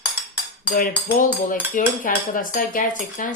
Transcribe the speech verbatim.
böyle bol bol ekliyorum ki arkadaşlar gerçekten